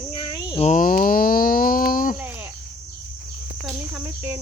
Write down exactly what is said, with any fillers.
ไงอ๋อนั่นแหละแฟนนี่ทำไม่เป็น